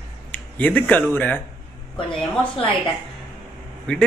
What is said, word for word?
எதுக்கு அழுவுற? கொஞ்சம் எமோஷனல் ஆயிட்டேன். விடு.